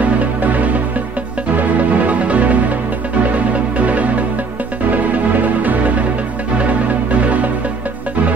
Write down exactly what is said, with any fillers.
(no speech)